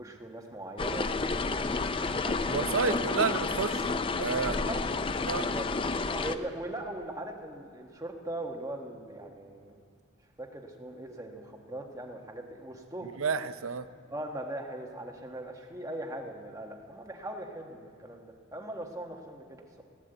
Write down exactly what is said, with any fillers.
في ناس معينه وصايد لا لا تخش ولا والعادات الشرطه واللي هو يعني مش فاكر اسمهم ايه زي المخابرات يعني والحاجات دي وسطهم مباحث اه اه المباحث علشان ما يبقاش فيه اي حاجه من القلق فهم بيحاولوا يحلوا الكلام ده هم اللي وصلوا نفسهم لكده الصراحه.